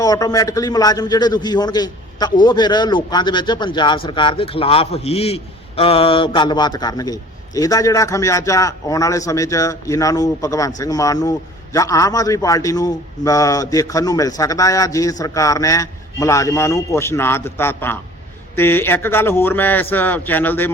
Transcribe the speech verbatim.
Automatically ਮੁਲਾਜ਼ਮ ਜਿਹੜੇ ਦੁਖੀ ਹੋਣਗੇ ਤਾਂ ਉਹ ਫਿਰ ਲੋਕਾਂ ਦੇ ਵਿੱਚ ਪੰਜਾਬ ਸਰਕਾਰ ਦੇ ਖਿਲਾਫ ਹੀ ਗੱਲਬਾਤ ਕਰਨਗੇ। ਇਹਦਾ ਜਿਹੜਾ ਖਮਿਆਜਾ ਆਉਣ ਵਾਲੇ ਸਮੇਂ 'ਚ ਇਹਨਾਂ ਨੂੰ ਭਗਵੰਤ ਸਿੰਘ ਮਾਨ ਨੂੰ ਜਾਂ ਆਮ ਆਦਮੀ ਪਾਰਟੀ ਨੂੰ ਦੇਖਣ ਨੂੰ ਮਿਲ ਸਕਦਾ ਆ ਜੇ ਸਰਕਾਰ ਨੇ ਮੁਲਾਜ਼ਮਾਂ ਨੂੰ ਕੁਛ ਨਾ ਦਿੱਤਾ ਤਾਂ। ਤੇ ਇੱਕ ਗੱਲ ਹੋਰ ਮੈਂ ਇਸ ਚੈਨਲ ਦੇ